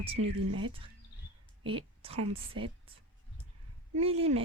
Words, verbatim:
millimètres et trente-sept millimètres.